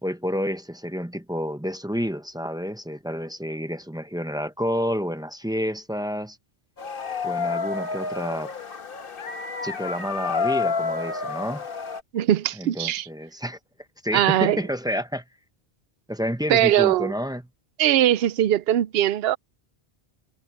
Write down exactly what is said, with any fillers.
hoy por hoy este sería un tipo destruido, ¿sabes? Eh, tal vez seguiría sumergido en el alcohol o en las fiestas o en alguna que otra chica de la mala vida, como dicen, ¿no? Entonces, sí, Ay, o sea, o sea, entiendes mi punto, pero ¿no? sí, sí, sí, yo te entiendo.